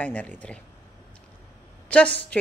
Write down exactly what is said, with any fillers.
Binary tree. Just